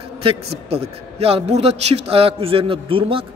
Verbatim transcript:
tek zıpladık. Yani burada çift ayak üzerinde durmak